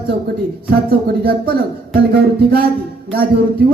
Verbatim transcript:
चौकटी सात चौकटीच्या पलंग तलगावरती गादी गादीवरती